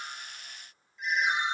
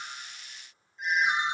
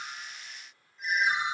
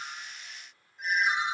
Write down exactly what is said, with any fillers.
(no speech)